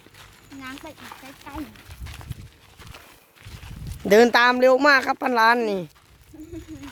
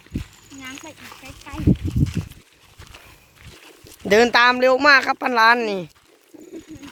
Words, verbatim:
ง้างไปอีกใกล้ๆเดินตามเร็วมากครับพันล้านนี่